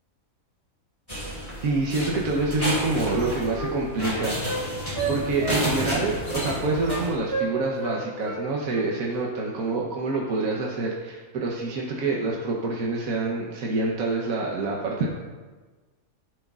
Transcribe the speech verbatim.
Sí, siento que tal vez eso es como lo que más se complica, porque en general, o sea, puede ser como las figuras básicas, ¿no? Se, se notan, cómo, cómo lo podrías hacer, pero sí siento que las proporciones sean, serían tal vez la, la parte